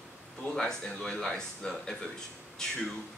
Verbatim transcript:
blue lines and red lines the average to